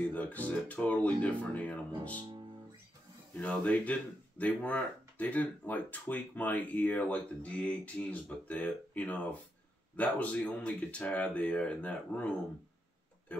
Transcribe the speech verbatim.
because they're totally different animals. You know, they didn't, they weren't, they didn't like tweak my ear like the D eighteens, but they, you know, if that was the only guitar there in that room, it